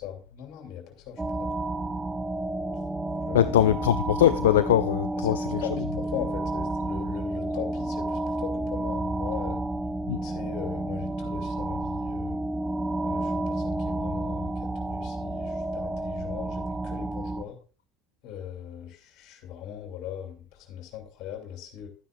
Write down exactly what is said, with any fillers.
Non, non, mais il n'y a pas que ça, je pense. Bah, tant mieux pour toi que t'es pas d'accord. Euh, c'est c'est quelque tant chose. pis pour toi, en fait. Le, le, le tant pis, c'est plus pour toi que pour moi. Moi, euh, c'est, euh, moi j'ai tout réussi dans ma vie. Euh, euh, je suis une personne qui est vraiment, qui a tout réussi. Je suis super intelligent, j'ai fait que les bons choix. Euh, je suis vraiment, voilà, une personne assez incroyable, assez